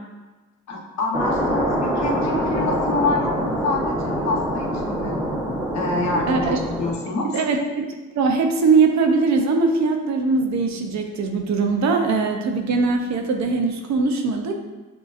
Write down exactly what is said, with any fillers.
Anlaştığımız bir catering firması var mı? Sadece pasta için mi e, yardımcı E, oluyorsunuz? Evet, yo, hepsini yapabiliriz ama fiyatlarımız değişecektir bu durumda. Ee, tabii genel fiyata da henüz konuşmadık.